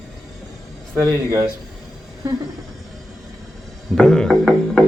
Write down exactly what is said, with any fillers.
It's that easy, guys. Good.